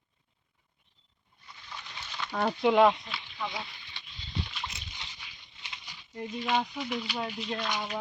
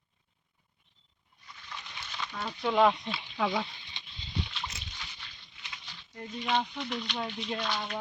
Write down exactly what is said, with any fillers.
আর চলে আসো আবার এদিকে আসো, দেখবো এদিকে আবার